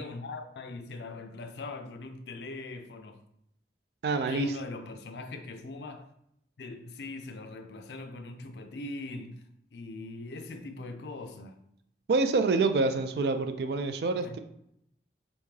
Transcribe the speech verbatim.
un arma y se la reemplazaban con un teléfono. Ah, Y uno de malísimo. los personajes que fuma, eh, sí, se lo reemplazaron con un chupetín y ese tipo de cosas. Bueno, eso es re loco la censura, porque ponele, yo ahora estoy,